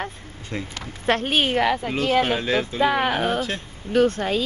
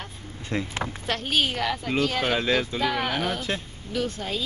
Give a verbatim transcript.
Sí. Estas ligas, aquí luz para leer tu libro en la noche. Luz ahí.